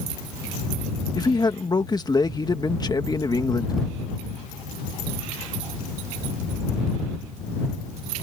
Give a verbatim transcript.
If he hadn't broke his leg, he'd have been champion of England.